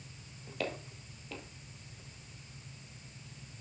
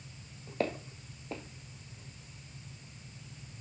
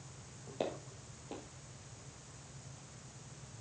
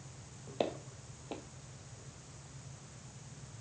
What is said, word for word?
(no speech)